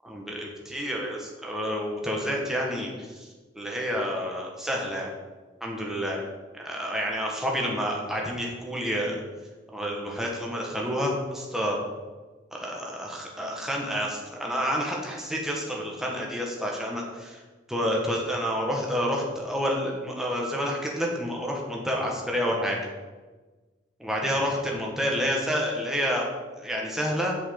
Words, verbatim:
ب كتير يس آآ وتوزيعة يعني اللي هي سهلة الحمد لله. آآ يعني أصحابي لمّا قاعدين يحكوا لي الوحدات اللي هم دخلوها، يا اسطى آآ خ خنقة يا اسطى، أنا أنا حتى حسيت يا اسطى بالخنقة دي يا اسطى عشان أنا تو توز أنا رُحت رُحت أول م آآ زي ما أنا حكيت لك م رُحت المنطقة العسكرية أول حاجة، وبعديها رُحت المنطقة اللي هي س اللي هي يعني سهلة.